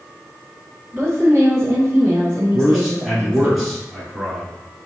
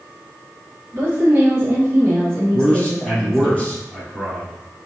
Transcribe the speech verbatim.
Both the males and females in these worse stages are and conspicuous. Worse, I cried.